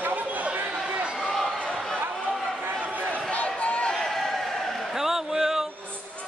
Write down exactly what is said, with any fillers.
Come on, Will.